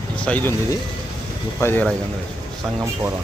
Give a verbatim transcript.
size ఉంది ఇది ముప్పై ఐదు వేల ఐదు వందలు సంగం ఫోర్